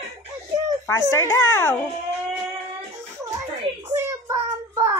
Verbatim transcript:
Faster daw.